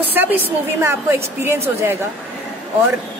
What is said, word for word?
सब इस मूवी में आपको एक्सपीरियंस हो जाएगा और